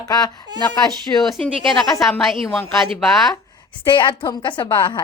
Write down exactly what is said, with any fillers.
Naka, naka-shoes, hindi ka nakasama, iwan ka, di ba? Stay at home ka sa bahay.